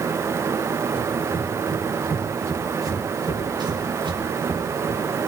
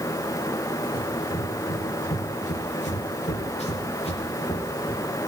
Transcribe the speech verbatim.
(no speech)